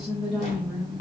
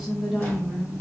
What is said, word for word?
in the dining room.